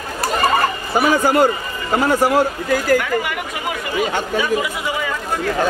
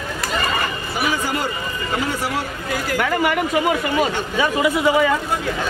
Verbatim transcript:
समोर समोर इथे इथे मॅडम मॅडम समोर समोर थोडंसं जवळ या.